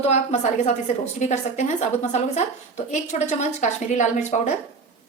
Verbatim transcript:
तो आप मसाले के साथ इसे रोस्ट भी कर सकते हैं साबुत मसालों के साथ। तो एक छोटा चम्मच काश्मीरी लाल मिर्च पाउडर,